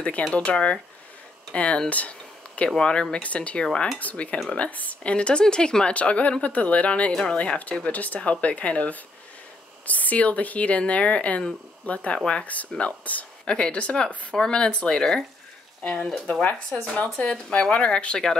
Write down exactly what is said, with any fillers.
the candle jar and get water mixed into your wax would be kind of a mess. And it doesn't take much. I'll go ahead and put the lid on it. You don't really have to, but just to help it kind of seal the heat in there and let that wax melt. Okay, just about four minutes later, and the wax has melted. My water actually got